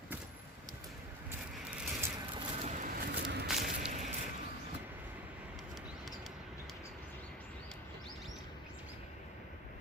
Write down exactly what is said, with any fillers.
(no speech)